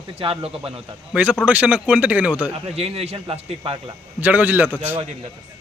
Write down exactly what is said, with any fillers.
ते चार लोक बनवतात. मग याचं प्रोडक्शन कोणत्या ठिकाणी होतं? आपल्या जैन नेशन प्लास्टिक पार्कला, जळगाव जिल्ह्यातच. जळगाव जिल्ह्यातच